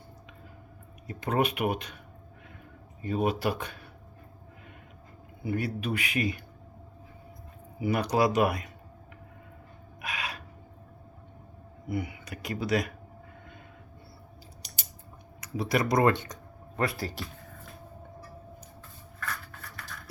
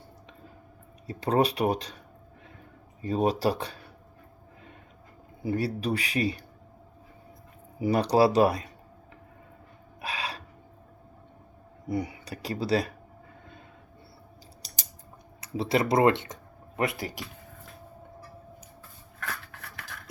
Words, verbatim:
І просто от його так від душі накладаємо. Такий буде бутербродик. Бачите який.